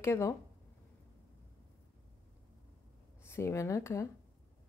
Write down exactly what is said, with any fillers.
quedó. Si ven acá,